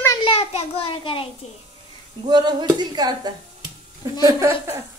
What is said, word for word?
म्हणल्या होत्या गोर करायचे. गोर होतील का आता?